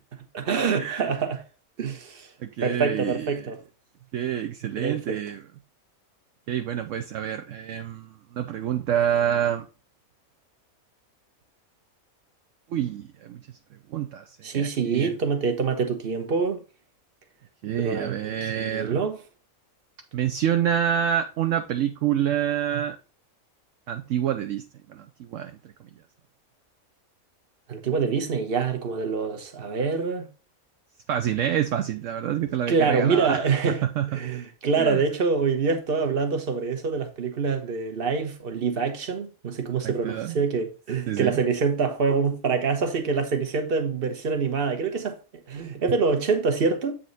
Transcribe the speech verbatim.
Ok, Perfecto, perfecto. ok, excelente. Perfecto. Ok, bueno, pues a ver, em, una pregunta. Uy, hay muchas preguntas, ¿eh? Sí, sí, Aquí. tómate, tómate tu tiempo, Ok, pero a ah, ver. tranquilo. Menciona una película antigua de Disney. Bueno, antigua entre comillas, ¿no? Antigua de Disney, ya, como de los... A ver... Es fácil, ¿eh? Es fácil. La verdad es que te la dejé Claro, mira, regalada. claro, de hecho hoy día estaba hablando sobre eso de las películas de live o live action, no sé cómo se Exacto. pronuncia, que, Sí, que La sí. Cenicienta fue un fracaso, así que La Cenicienta en versión animada, creo que esa es de los ochenta, ¿cierto?